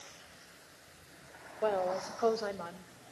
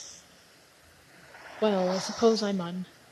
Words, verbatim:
Well, I suppose I'm on.